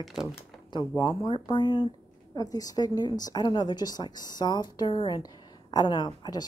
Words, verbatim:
like the, the Walmart brand of these Fig Newtons. I don't know, they're just like softer, and I don't know, I just